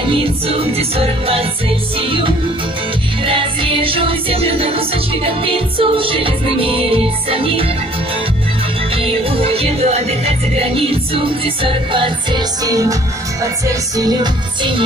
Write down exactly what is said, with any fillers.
Где сорок по Цельсию разрежу землю на кусочки, как пиццу, железными рельсами. И уеду отдыхать за границу, где сорок по Цельсию, по Цельсию, в тени.